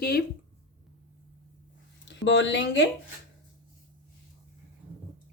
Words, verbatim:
की बॉल लेंगे